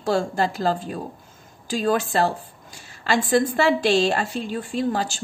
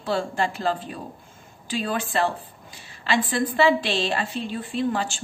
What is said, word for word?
people that love you, to yourself. And since that day, I feel you feel much